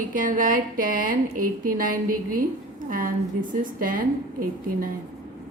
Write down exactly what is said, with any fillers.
We can write tan eighty-nine degree and this is tan eighty-nine.